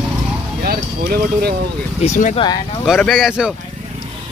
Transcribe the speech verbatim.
यार छोले भटूरे खाओगे? इसमें तो है ना। गौरव भैया कैसे हो?